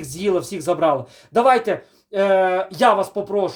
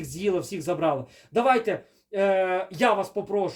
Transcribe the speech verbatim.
з'їла, всіх забрала. Давайте, е, я вас попрошу.